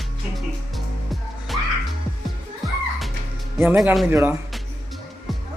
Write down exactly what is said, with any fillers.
നീ അമ്മയെ കാണുന്നില്ലടാ?